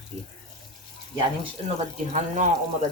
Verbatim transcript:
يعني مش انه بدي هالنوع وما بدي